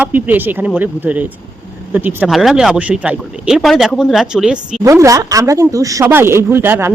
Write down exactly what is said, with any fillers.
পিঁপড়ে এসে এখানে মরে ভূত হয়ে রয়েছে। তো টিপসটা ভালো লাগলে অবশ্যই ট্রাই করবে। এরপরে দেখো বন্ধুরা চলে এসেছি, বন্ধুরা আমরা কিন্তু সবাই এই ভুলটা রান্না